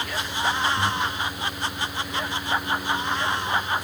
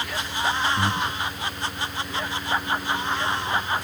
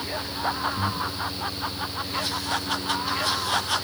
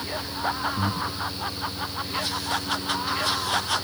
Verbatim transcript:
(no speech)